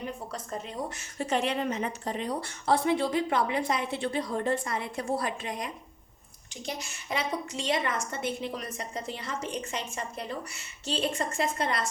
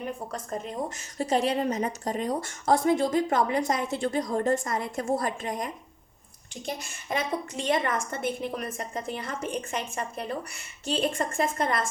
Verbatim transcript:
में फोकस कर रहे हो, कोई करियर में मेहनत कर रहे हो और उसमें जो भी प्रॉब्लम्स आ रहे थे, जो भी हर्डल्स आ रहे थे वो हट रहे हैं, ठीक है, और आपको क्लियर रास्ता देखने को मिल सकता है। तो यहाँ पे एक साइड से आप कह लो कि एक सक्सेस का रास्ता